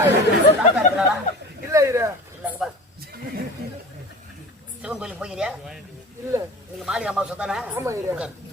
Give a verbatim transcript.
இல்ல இல்ல சிவன் கோயிலுக்கு போய்க்கிறியா? இல்ல நீங்க மாளிகை அம்மா சொத்தானே? ஆமா.